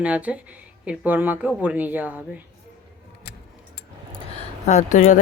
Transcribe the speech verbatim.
আছে, এরপর মাকে উপরে নিয়ে যাওয়া হবে। আর তো